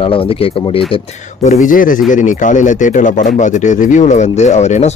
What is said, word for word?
வந்து கேட்க முடியுது. ஒரு விஜய் ரசிகர் இன்னைக்கு காலையில் தேட்டரில் படம் பார்த்துட்டு ரிவ்யூவில் வந்து அவர் என்ன